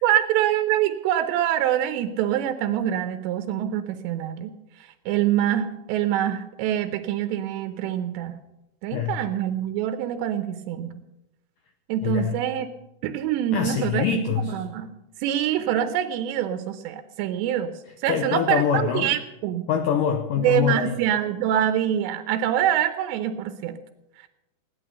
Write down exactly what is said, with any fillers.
Cuatro hembras y cuatro varones y todos ya estamos grandes, todos somos profesionales. El más, el más eh, pequeño tiene treinta treinta Eh, años, el mayor tiene cuarenta y cinco. mira. Entonces, Ah, nosotros hicimos seguiditos. broma. Sí, fueron seguidos, o sea, seguidos. O sea, Qué- eso nos Cuánto amor, perdió ¿no? tiempo. Cuánto amor, cuánto amor hay. Demasiado todavía. Acabo de hablar con ellos, por cierto.